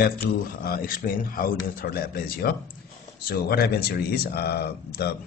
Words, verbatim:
I have to uh, explain how Newton's third law applies here. So what happens here is uh, the